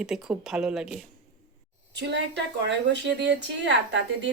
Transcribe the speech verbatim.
খেতে খুব ভালো লাগে। চুলায় একটা কড়াই বসিয়ে দিয়েছি আর তাতে দিয়ে